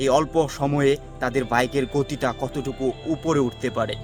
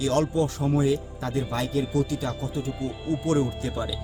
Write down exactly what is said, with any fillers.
এই অল্প সময়ে তাদের বাইকের গতিটা কতটুকু উপরে উঠতে পারে।